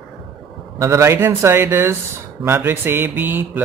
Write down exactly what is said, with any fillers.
Now the right hand side is matrix A B plus